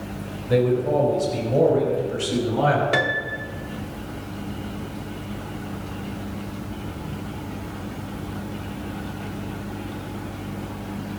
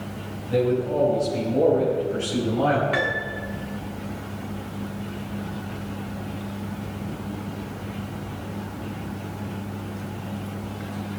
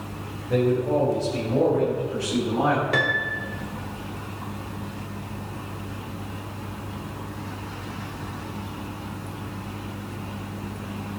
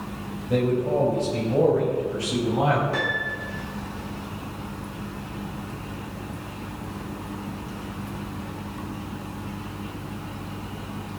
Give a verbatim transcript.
they would always be more ready to pursue the mile.